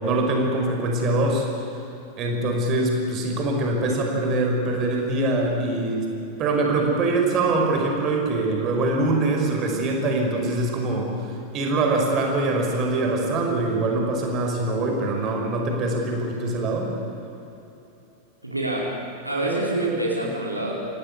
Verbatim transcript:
no lo tengo con frecuencia dos, entonces pues sí como que me pesa perder, perder el día, y, pero me preocupa ir el sábado, por ejemplo, y que luego el lunes resienta, y entonces es como irlo arrastrando y arrastrando y arrastrando, y igual no pasa nada si no voy, pero no, ¿no te pesa a ti un poquito ese lado? Mira, a veces sí me pesa por el lado